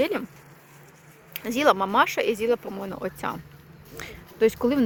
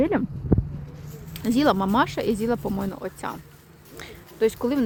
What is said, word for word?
З'їла мамаша і з'їла, по-моєму, оця. Тобто, коли